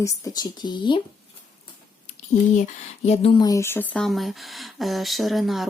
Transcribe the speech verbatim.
вистачить її. І я думаю, що саме ширина